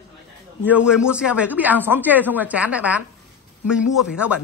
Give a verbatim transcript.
Nhiều người mua xe về cứ bị hàng xóm chê xong là chán lại bán. Mình mua phải theo bẩn.